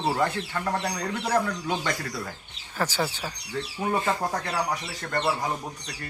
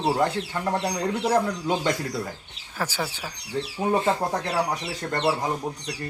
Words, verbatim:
গরু আসি ঠান্ডা মাথা এর ভিতরে আপনার লোক বেছে দিতে হয়। আচ্ছা আচ্ছা, যে কোন লোকটা কথা কেরাম আসলে সে ব্যবহার ভালো বলতেছে কি